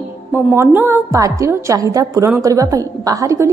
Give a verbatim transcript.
मो मन आ पार्टीर चाहिदा पूरण करबा पई बाहरी गली।